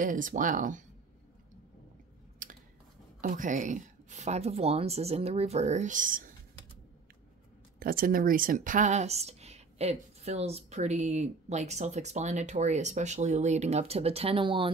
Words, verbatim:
is. Wow. Okay. Five of Wands is in the reverse. That's in the recent past. It feels pretty like self-explanatory, especially leading up to the Ten of Wands.